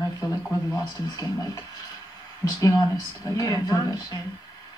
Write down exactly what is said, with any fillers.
I feel like we're lost in this game, like, I'm just being honest. Like, yeah, I don't feel I understand. Good.